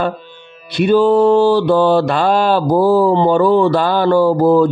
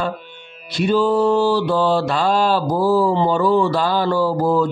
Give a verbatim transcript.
ক্ষীরোদধাবো মরো দানবো